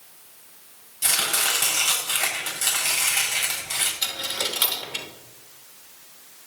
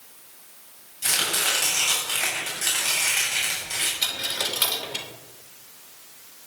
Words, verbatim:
(no speech)